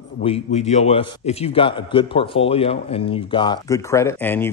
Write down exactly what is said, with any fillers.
we, we deal with. If you've got a good portfolio and you've got good credit and you've